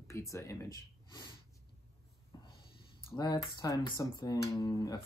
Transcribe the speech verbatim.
pizza image. Let's time something, a